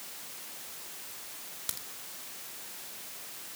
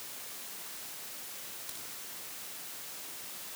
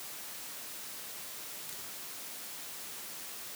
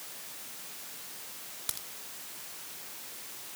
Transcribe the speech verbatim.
(no speech)